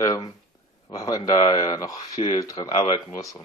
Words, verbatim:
ähm, weil man da ja noch viel dran arbeiten muss.